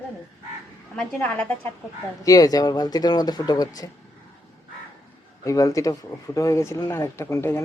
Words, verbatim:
আমার জন্য আলাদা ছাদ করতে হবে। কি হয়েছে আবার বালতিটার মধ্যে ফুটো করছে? ওই বালতিটা ফুটো হয়ে গেছিল না, আরেকটা কোনটা